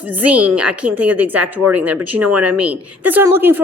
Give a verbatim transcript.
zing. I can't think of the exact wording there, but you know what I mean. That's what I'm looking for.